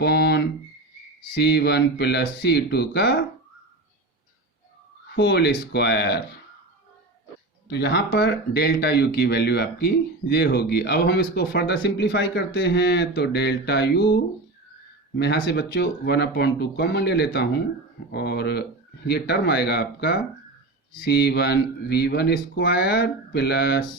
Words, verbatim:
Upon C one plus C to का whole square. तो यहाँ पर डेल्टा यू की वैल्यू आपकी ये होगी। अब हम इसको फर्दर सिंप्लीफाई करते हैं तो डेल्टा यू, मैं यहाँ से बच्चों वन अपॉन टू कॉमन ले लेता हूँ और ये टर्म आएगा आपका सी one we one square plus